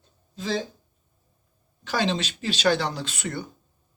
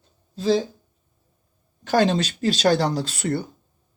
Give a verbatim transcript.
ve kaynamış bir çaydanlık suyu